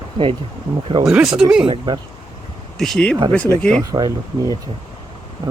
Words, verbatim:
এই যে মুখের অবস্থা দেখি ভেবেছে নাকি অসহায় লোক নিয়েছে।